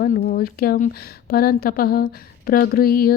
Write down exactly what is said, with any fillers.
मनोज्ञं परन्तपः प्रगृह्य